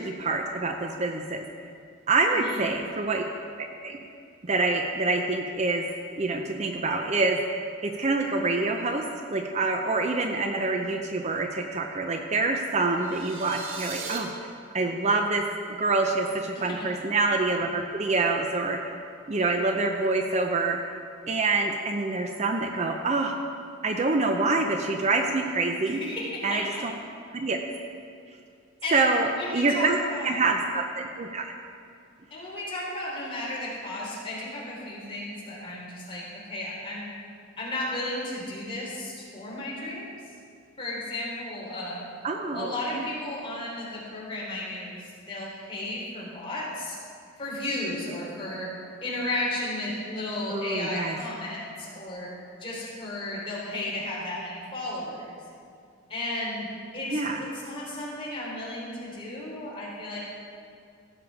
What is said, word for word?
part about those businesses. I would say for what that I that I think is, you know, to think about is it's kind of like a radio host, like uh, or even another YouTuber or TikToker. Like there are some that you watch and you're like, oh, I love this girl. She has such a fun personality. I love her videos, or you know, I love their voiceover. And and then there's some that go, oh, I don't know why, but she drives me crazy, and I just don't like videos. So you're going to have stuff that do that. And when we talk about no matter the cost, I do have a few things that I'm just like, okay, I'm I'm not willing to do this for my dreams. For example, uh, oh, a lot of people on the program I use, they'll pay for bots for views or for interaction with little oh, A I yes. comments, or just for they'll pay to have that many followers. And it's yeah. it's not something I'm willing to do. I feel like